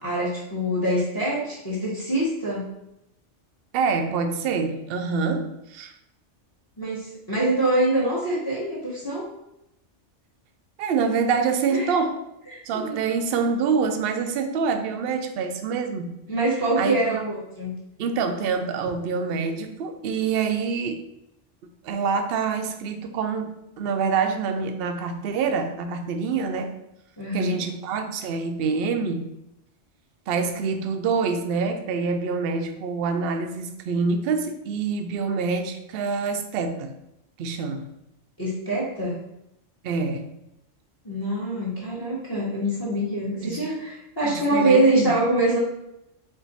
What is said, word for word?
área, tipo, da estética, esteticista? É, pode ser. Aham. Mas, mas então eu ainda não acertei minha profissão? É, na verdade acertou. Só que daí são duas, mas acertou, é biomédico, é isso mesmo? Mas qual que Aí, era a outra? então, tem a- o biomédico, e aí é, lá tá escrito como, na verdade, na, minha- na carteira, na carteirinha, né? Que a Aham. gente paga, o C R B M, tá escrito dois, né? Que daí é biomédico análises clínicas e biomédica esteta, que chama. Esteta? É, Não, caraca, eu não sabia que. Você tinha. Acho que uma vez a gente diferente. tava conversando.